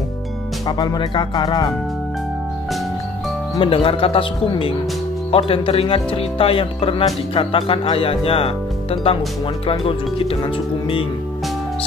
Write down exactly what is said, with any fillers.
Kapal mereka karam. Mendengar kata Sukumbing, Oden teringat cerita yang pernah dikatakan ayahnya tentang hubungan klan Kozuki dengan Sukumbing.